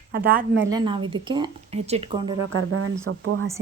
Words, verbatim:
ಅದಾದಮೇಲೆ ನಾವು ಇದಕ್ಕೆ ಹೆಚ್ಚಿಟ್ಕೊಂಡಿರೋ ಕರಿಬೇವಿನ ಸೊಪ್ಪು, ಹಸಿ